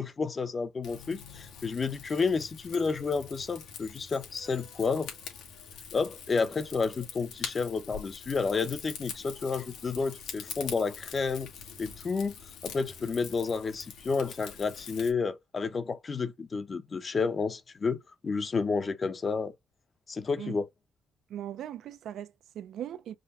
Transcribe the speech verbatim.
Donc bon, ça c'est un peu mon truc. Je mets du curry, mais si tu veux la jouer un peu simple, tu peux juste faire sel, poivre. Hop, et après tu rajoutes ton petit chèvre par-dessus. Alors il y a deux techniques, soit tu rajoutes dedans et tu fais fondre dans la crème et tout. Après tu peux le mettre dans un récipient et le faire gratiner avec encore plus de, de, de, de chèvre, hein, si tu veux, ou juste le manger comme ça. C'est toi qui vois. Mais en vrai, en plus, ça reste, c'est bon et